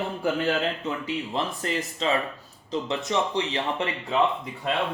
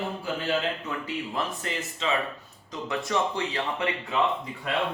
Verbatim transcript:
हम करने जा रहे हैं इक्कीस से स्टार्ट। तो बच्चों आपको यहाँ पर एक ग्राफ दिखाया